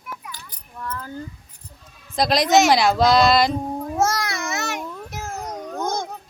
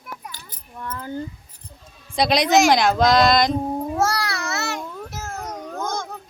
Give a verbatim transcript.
one सगळेजण म्हणा one